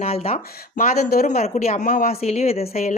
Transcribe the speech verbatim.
நாள் தான். மாதந்தோறும் வரக்கூடிய அமாவாசையிலையும் இதை செய்யலாம்.